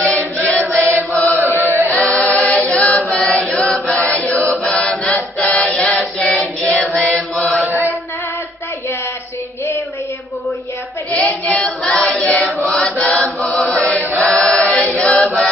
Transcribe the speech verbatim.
Приняла его домой.